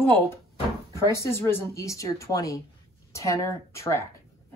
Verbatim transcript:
Hope, Christ is Risen Easter twenty tenor track.